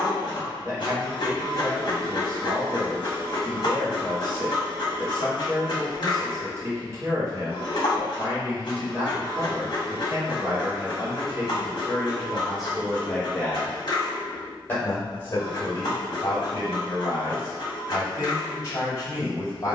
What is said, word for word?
that had to get connected to a small village he there fell sick, that some charitable persons had taken care of him, but finding he did not recover, the camel driver had undertaken to carry him to the hospital at Baghdad. "Etna," said the caliph, without bidding her rise, "I think you charge me with